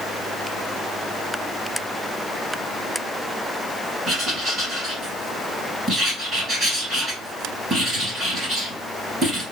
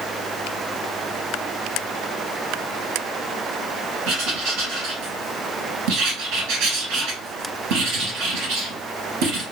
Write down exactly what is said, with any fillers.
(no speech)